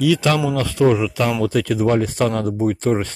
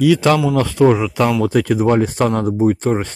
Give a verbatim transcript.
И там у нас тоже, там вот эти два листа надо будет тоже